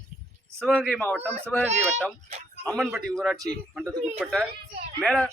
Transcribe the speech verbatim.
சிவகங்கை மாவட்டம் சிவகங்கை வட்டம் அம்மன்பட்டி ஊராட்சி மன்றத்துக்கு உட்பட்ட மேல